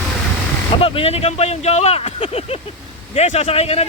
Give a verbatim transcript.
Aba, binalikan pa yung jowa. Guys, sasakay ka na.